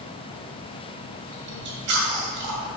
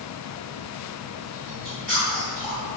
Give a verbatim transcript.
(no speech)